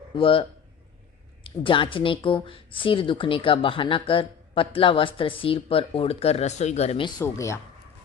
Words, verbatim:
वह जांचने को सिर दुखने का बहाना कर पतला वस्त्र सिर पर ओढ़कर रसोई घर में सो गया।